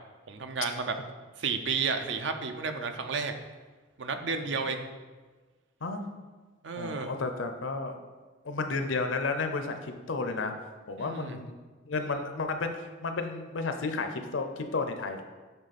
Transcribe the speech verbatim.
ผมทำงานมาแบบสี่ปีอ่ะสี่ห้าปีเพิ่งได้โบนัสครั้งแรกโบนัสเดือนเดียวเองอ๋อเออ๋อแต่อแต่ก็โอ้มันเดือนเดียวนะแล้วในบริษัทคริปโตเลยนะผมอืว่ามันมเงินมันมันเป็นมันเป็นบริษัทซื้อขายคริปโตคริปโตในไทย